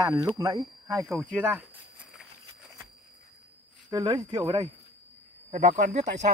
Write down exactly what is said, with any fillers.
Lúc nãy hai cầu chia ra, tôi lấy giới thiệu vào đây để bà con biết tại sao